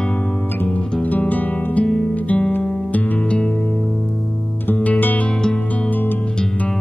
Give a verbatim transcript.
(no speech)